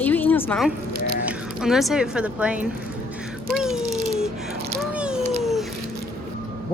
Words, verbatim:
Are you eating yours now? Yeah. I'm gonna save it for the plane. Whee! Whee!